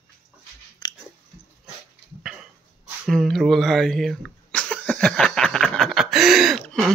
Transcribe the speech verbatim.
Hmm, roll high here.